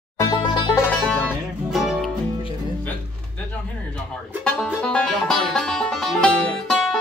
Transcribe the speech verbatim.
John Henner? Is that John Henner or John Hardy? John Hardy. Yeah.